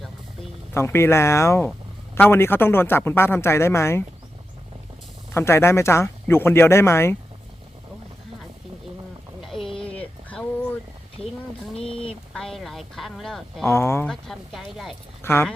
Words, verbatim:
สองปีสองปีแล้วถ้าวันนี้เขาต้องโดนจับคุณป้าทำใจได้ไหมทำใจได้ไหมจ๊ะอยู่คนเดียวได้ไหมโอ้หาจริงๆเอเขาทิ้งทางนี้ไปหลายครั้งแล้วแต่ก็ทำใจได้ครับ